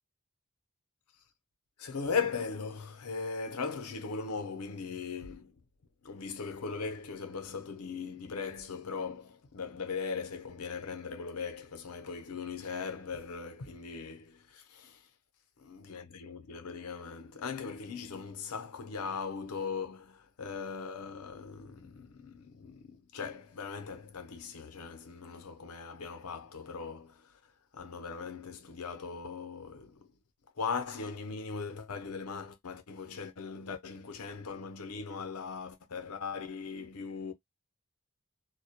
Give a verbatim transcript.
Secondo me è bello. Eh, tra l'altro è uscito quello nuovo, quindi ho visto che quello vecchio si è abbassato di, di prezzo, però da, da vedere se conviene prendere quello vecchio, casomai poi chiudono i server, e quindi diventa inutile praticamente. Anche perché lì ci sono un sacco di auto, ehm, cioè veramente tantissime, cioè, non lo so come abbiano fatto, però hanno veramente studiato quasi ogni minimo dettaglio delle macchine, ma tipo c'è dal, dal cinquecento al Maggiolino alla Ferrari più